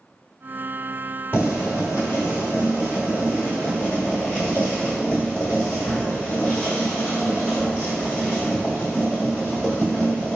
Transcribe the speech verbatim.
(no speech)